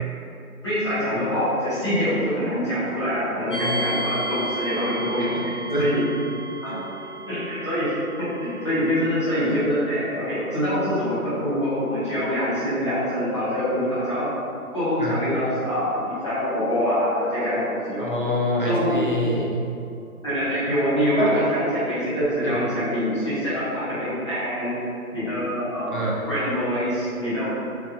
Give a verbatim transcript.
非常讲得好，这细节我就很难讲出来了，可能讲一讲的话，都时间都还不够用，所以啊，所以所以就是所以就是哎 ，OK， 知道是什么客户过后，我就要量身量身把这个客户打造，过后才会到啊比赛火锅啊这样的东西哦。哦，I see。对对对，有你有没有看一些 basic 的资料？你想你去 set up marketing plan， 你的呃 brand voice，你的